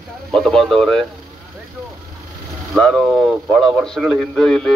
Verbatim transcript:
ಮತ ಬಾಂಧವರೇ, ನಾನು ಬಹಳ ವರ್ಷಗಳ ಹಿಂದೆ ಇಲ್ಲಿ